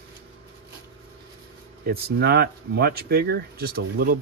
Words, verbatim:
It's not much bigger, just a little